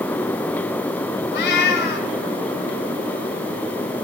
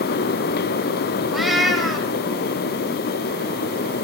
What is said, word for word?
(no speech)